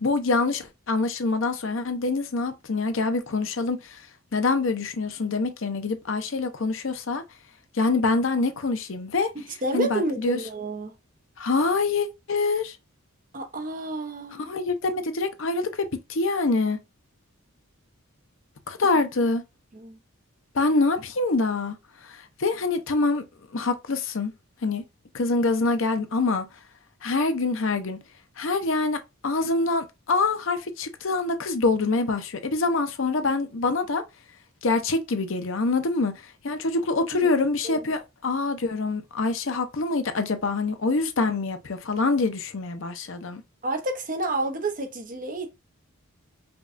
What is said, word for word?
Bu yanlış anlaşılmadan sonra "Ha, Deniz ne yaptın ya, gel bir konuşalım. Neden böyle düşünüyorsun?" demek yerine gidip Ayşe ile konuşuyorsa, yani ben daha ne konuşayım? Ve Hiç hani demedin bak mi diyorsun, bunu? hayır, Aa, hayır demedi, direkt ayrılık ve bitti yani. Bu kadardı. Ben ne yapayım da? Ve hani tamam, haklısın. Hani kızın gazına geldim ama her gün her gün her yani ağzımdan A harfi çıktığı anda kız doldurmaya başlıyor. E bir zaman sonra ben bana da gerçek gibi geliyor, anladın mı? Yani çocukla oturuyorum, bir şey yapıyor. Aa diyorum, Ayşe haklı mıydı acaba, hani o yüzden mi yapıyor falan diye düşünmeye başladım. artık seni algıda seçiciliğe